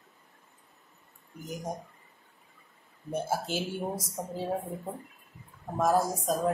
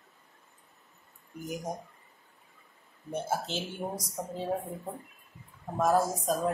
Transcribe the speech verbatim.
ये है, मैं अकेली हूँ इस कमरे में, बिल्कुल हमारा ये सर्वर